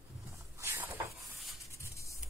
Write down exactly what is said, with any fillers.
(no speech)